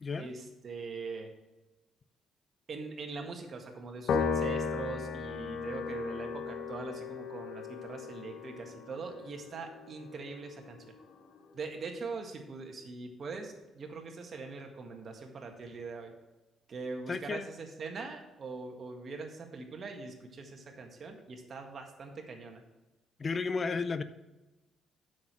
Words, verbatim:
¿Ya? este, en, en la música, o sea, como de sus ancestros y te digo que de la época actual, así como con las guitarras eléctricas y todo, y está increíble esa canción. De, de hecho, si, pu- si puedes, yo creo que esa sería mi recomendación para ti el día de hoy. Que ¿Sabes buscaras qué? esa escena o, o vieras esa película y escuches esa canción y está bastante cañona. Yo creo que me voy a ver la